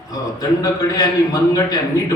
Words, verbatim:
दंडकडे आणि मनगट्या नीट